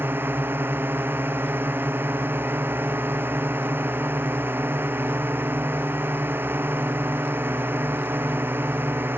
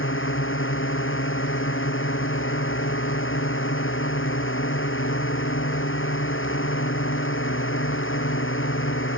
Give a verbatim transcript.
(no speech)